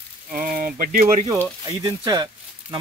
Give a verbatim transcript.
ಬಡ್ಡಿವರೆಗೂ ಐದು ಇಂಚ